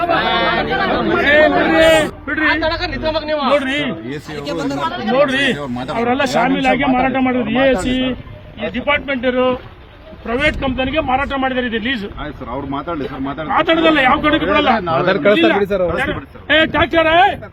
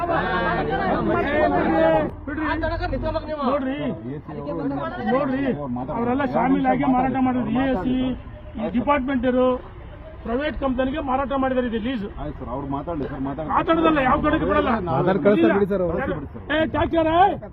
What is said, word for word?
ನೋಡ್ರಿ ನೋಡ್ರಿ ಅವರೆಲ್ಲ ಶಾಮೀಲಾಗಿ ಮಾರಾಟ ಮಾಡಿದ್ರು. ಎ ಸಿ ಡಿಪಾರ್ಟ್ಮೆಂಟ್ ಪ್ರೈವೇಟ್ ಕಂಪನಿಗೆ ಮಾರಾಟ ಮಾಡಿದಾರೆ ಇದು ಲೀಸ್. ಮಾತಾಡೋದಿಲ್ಲ ಯಾವ ಕಡೆಗೆ ಬಿಡಲ್ಲ.